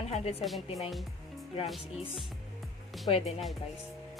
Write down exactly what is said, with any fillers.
one hundred seventy-nine grams is pwede na, guys.